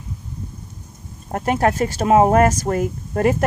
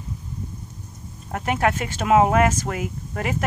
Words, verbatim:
I think I fixed them all last week, but if they